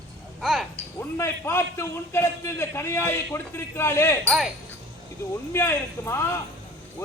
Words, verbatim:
உன்னை பார்த்து உன் கரத்தில் இந்த கனியாயை கொடுத்திருக்கிறாளே, இது உண்மையா இருக்குமா?